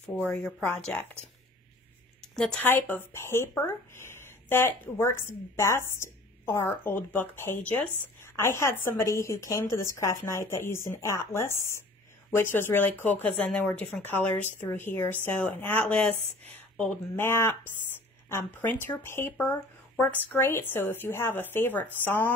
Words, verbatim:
for your project. The type of paper that works best are old book pages. I had somebody who came to this craft night that used an atlas, which was really cool because then there were different colors through here. So an atlas, old maps, um, printer paper works great. So if you have a favorite song